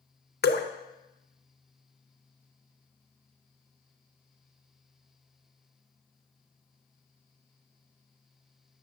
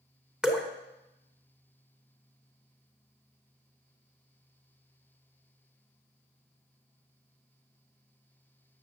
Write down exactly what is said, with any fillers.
(no speech)